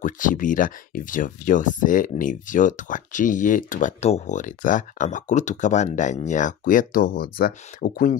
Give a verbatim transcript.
ku kibira. Ivyo vyose nivyo twaciye tubatohoreza, amakuru tukabandanya kuyatohoza uko